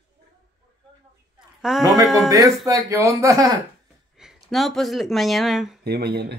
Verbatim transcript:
Ah. No me contesta, ¿qué onda? No, pues mañana. Sí, mañana.